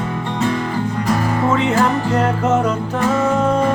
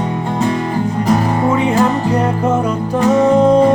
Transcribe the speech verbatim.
우리 함께 걸었던